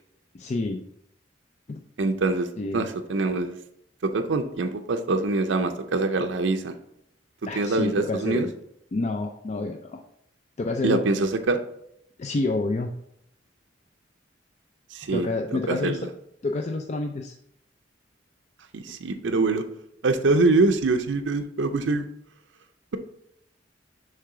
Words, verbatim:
Sí, Entonces, no, sí. eso tenemos, toca con tiempo para Estados Unidos, además toca sacar la visa. ¿Tú tienes la Sí, visa de toca Estados Unidos? hacer. No, no, yo no. Toca ¿Y la hacer. piensas sacar? Sí, obvio. Sí, Toca, me toca toca hacer los, hacerla. tra- toca hacer los trámites. Ay, sí, pero bueno, a Estados Unidos sí o sí nos vamos a ir.